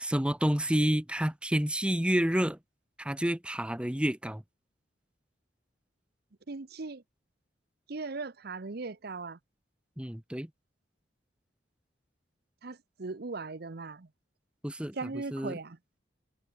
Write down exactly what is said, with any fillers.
什么东西它天气越热，它就会爬得越高？天气越热爬得越高啊，嗯，对，它是植物来的嘛，不是，它不向日葵是，啊，